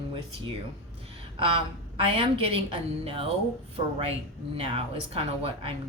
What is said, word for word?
with you. Um, I am getting a no for right now is kind of what I'm